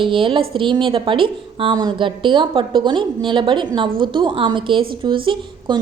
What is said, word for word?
ఏళ్ల స్త్రీ మీద పడి ఆమెను గట్టిగా పట్టుకొని నిలబడి నవ్వుతూ ఆమె కేసి చూసి